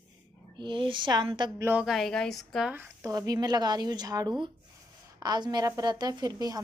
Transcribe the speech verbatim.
ये शाम तक ब्लॉग आएगा इसका। तो अभी मैं लगा रही हूँ झाड़ू। आज मेरा व्रत है, फिर भी हम